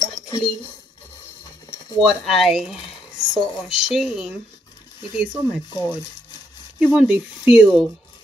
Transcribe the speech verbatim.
exactly what I saw on Shein. It is, oh my god, even the feel